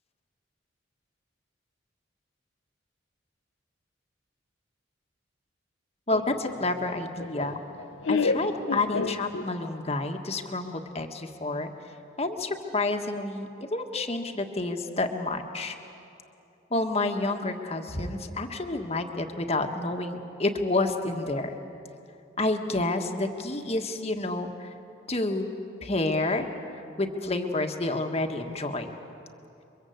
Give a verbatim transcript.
Well, that's a clever idea. I've tried adding chopped malunggay to scrambled eggs before, and surprisingly, it didn't change the taste that much. Well, my younger cousins actually liked it without knowing it was in there. I guess the key is, you know, to pair with flavors they already enjoy.